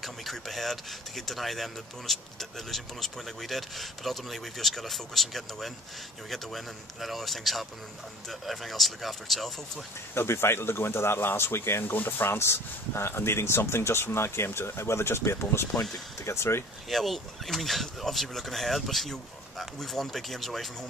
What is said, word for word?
can we creep ahead to get, deny them the bonus, the losing bonus point like we did? But ultimately we've just got to focus on getting the win. You know, we get the win and let other things happen, and, and uh, everything else look after itself, hopefully. It'll be vital to go into that last weekend, going to France uh, and needing something just from that game, to, whether it just be a bonus point to, to get through. Yeah, well, I mean, obviously we're looking ahead, but you know, we've won big games away from home